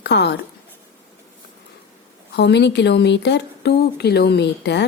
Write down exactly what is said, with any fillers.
car. How many kilometer? two kilometer.